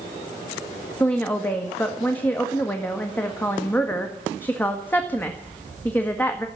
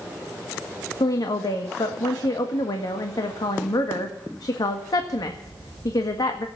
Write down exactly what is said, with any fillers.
Selena obeyed, but when she had opened the window, instead of calling murder, she called Septimus, because at that